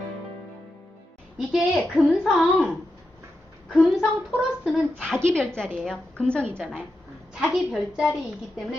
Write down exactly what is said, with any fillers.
이게 금성, 금성 토러스는 자기 별자리예요. 금성이잖아요. 자기 별자리이기 때문에